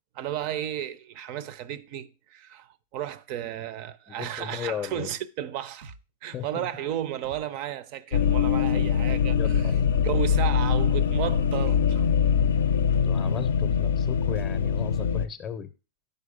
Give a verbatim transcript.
انا بقى ايه الحماسه خدتني، ورحت آه، نزلت الميه اخدت ولا ايه؟ ونزلت البحر. وانا رايح يوم، انا ولا معايا سكن ولا معايا اي حاجه، يا نهار ابيض. جو ساقعه وبتمطر. انتوا عملتوا في نفسكوا يعني مأزق وحش قوي.